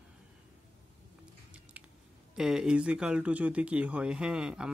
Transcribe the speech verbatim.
A is equal to যদি কি হয়, হ্যাঁ